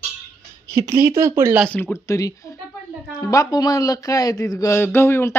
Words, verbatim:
हिथलं हिथं पडलं असेल कुठतरी बापू म्हणलं काय ते गहू येऊन